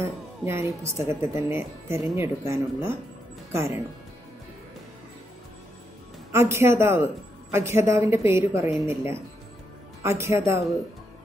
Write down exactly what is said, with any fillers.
ഞാൻ ഈ പുസ്തകത്തെ തന്നെ തിരഞ്ഞെടുക്കാനുള്ള കാരണം. അഖ്യാതാവ്, അഖ്യാതാവിൻ്റെ പേര് പറയുന്നില്ല. അഖ്യാതാവ്